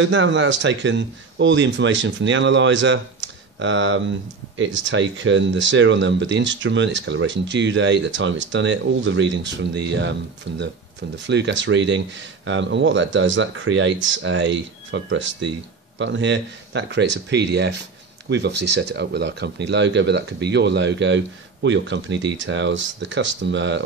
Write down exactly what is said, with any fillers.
Now that's taken all the information from the analyzer, um, it's taken the serial number of the instrument, its calibration due date, the time it's done it, all the readings from the um, from the from the flue gas reading, um, and what that does, that creates a, if I press the button here, that creates a P D F. We've obviously set it up with our company logo, but that could be your logo, all your company details, the customer